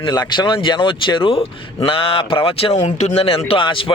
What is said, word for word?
లక్షల మంది జనం వచ్చారు, నా ప్రవచనం ఉంటుందని ఎంతో ఆశపడి